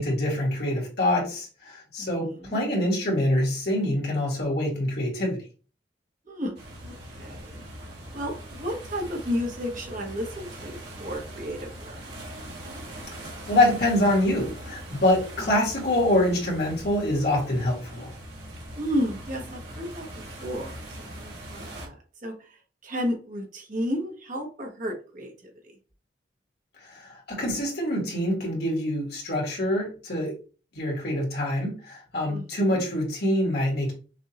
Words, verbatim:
to different creative thoughts. So, Mhm. playing an instrument or singing can also awaken creativity. Hmm, okay. Well, what type of music should I listen to for creative work? Well, that depends on you, but classical or instrumental is often helpful. Hmm, yes, I've heard that before. I've heard that. So, can routine help or hurt creativity? A consistent routine can give you structure to your creative time. Um, too Mhm. much routine might make